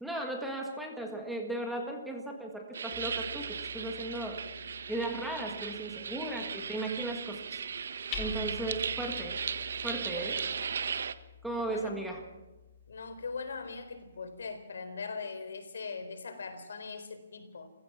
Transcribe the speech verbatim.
No, no te das cuenta, o sea, eh, de verdad te empiezas a pensar que estás loca tú, que te estás haciendo ideas raras, que eres insegura, que te imaginas cosas. Entonces, fuerte, fuerte, ¿eh? ¿Cómo ves, amiga? No, qué bueno, amiga, que te pudiste desprender de, de, ese, de esa persona y de ese tipo.